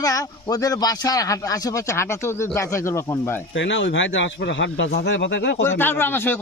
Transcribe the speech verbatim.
ওদের বাসার আশেপাশে হাঁটাতে ওদের যাচাই করবা কোন ভাই, তাই না? ওই ভাইদের আশেপাশে হাট যাচাই বাছাই করে তারপর আমার সঙ্গে